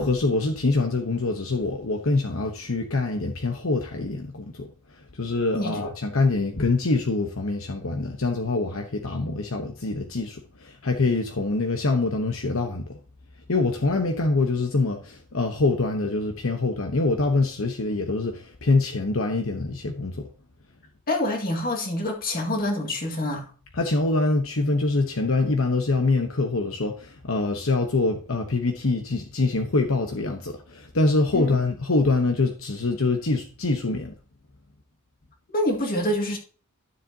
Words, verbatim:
合适，我是挺喜欢这个工作，只是我我更想要去干一点偏后台一点的工作，就是啊、呃、想干点跟技术方面相关的，这样子的话我还可以打磨一下我自己的技术，还可以从那个项目当中学到很多。因为我从来没干过就是这么呃后端的，就是偏后端，因为我大部分实习的也都是偏前端一点的一些工作。哎，我还挺好奇，你这个前后端怎么区分啊？它前后端的区分就是前端一般都是要面客，或者说呃是要做呃 P P T 进进行汇报这个样子的，但是后端、嗯、后端呢就只是就是技术技术面的。那你不觉得就是